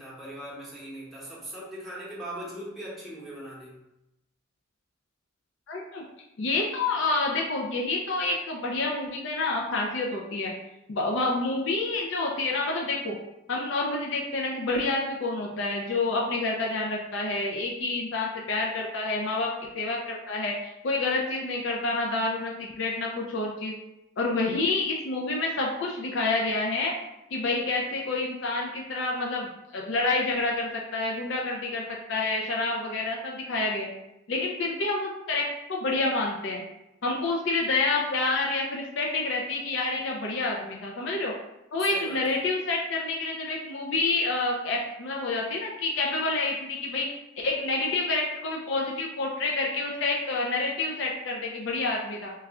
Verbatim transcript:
था, परिवार में सही नहीं था, सब सब दिखाने के बावजूद भी अच्छी मूवी बना दी। हुँ, ये तो अ, देखो यही तो एक बढ़िया मूवी का ना खासियत होती है। मूवी जो होती है ना, मतलब देखो, हम नॉर्मली देखते हैं ना कि बढ़िया आदमी कौन होता है, जो अपने घर का ध्यान रखता है, एक ही इंसान से प्यार करता है, माँ बाप की सेवा करता है, कोई गलत चीज नहीं करता, ना दारू ना सिगरेट ना कुछ और चीज। और वही इस मूवी में सब कुछ दिखाया गया है कि भाई कैसे कोई इंसान किस तरह, मतलब लड़ाई झगड़ा कर सकता है, गुंडागर्दी कर सकता है, शराब वगैरह सब दिखाया गया है। लेकिन फिर भी हम उस कैरेक्टर को बढ़िया मानते हैं। हमको उसके लिए दया प्यार या फिर रिस्पेक्ट एक रहती है कि यार ये क्या बढ़िया आदमी था, समझ रहे हो। तो एक सही बात है। नैरेटिव सेट करने के लिए जब एक मूवी मतलब हो जाती है ना कि कैपेबल है इतनी कि भाई एक नेगेटिव कैरेक्टर को भी पॉजिटिव पोर्ट्रे करके उसका एक नैरेटिव सेट कर दे कि बढ़िया आदमी था,